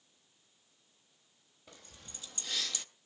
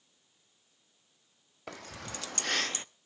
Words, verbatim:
(no speech)